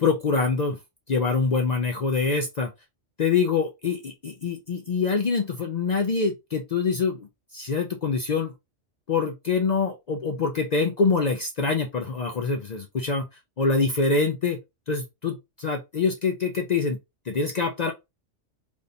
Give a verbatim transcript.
procurando llevar un buen manejo de esta. Te digo, y y y y y y alguien en tu fa nadie que tú dices, sea de tu condición, ¿por qué no? O o porque te ven como la extraña, pero a lo mejor se se escucha, o la diferente. Entonces, tú, o sea, ellos, ¿qué qué qué te dicen? ¿Te tienes que adaptar